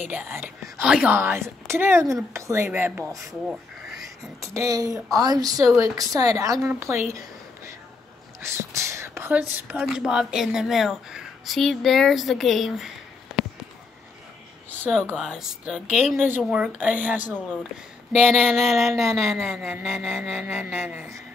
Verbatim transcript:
Hey Dad. Hi guys, today I'm going to play Red Ball four, and today I'm so excited. I'm going to play, put SpongeBob in the middle. See, there's the game. So guys, the game doesn't work, it has to load. Na na na na na na na na na na na.